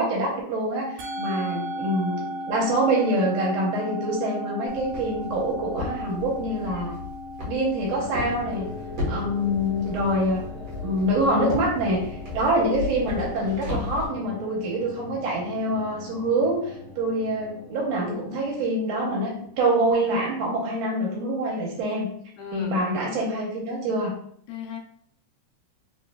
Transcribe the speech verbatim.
Trời đất thiệt luôn á. Mà ừm, đa số bây giờ gần gần đây thì tôi xem mấy cái phim cũ của Hàn Quốc như là Điên Thì Có Sao này, um, rồi um, Nữ Hoàng Nước Mắt này. Đó là những cái phim mà đã từng rất là hot, nhưng mà tôi kiểu tôi không có chạy theo uh, xu hướng. Tôi uh, lúc nào tôi cũng thấy cái phim đó mà nó trôi qua lãng khoảng một hai năm rồi tôi muốn quay lại xem. Thì bà đã xem hai phim đó chưa?